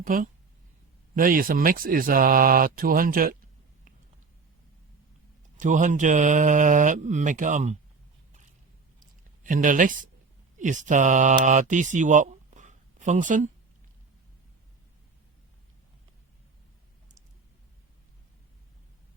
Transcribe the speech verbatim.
Okay, that is a mix is uh two hundred two hundred mega ohm, and the next is the D C watt function.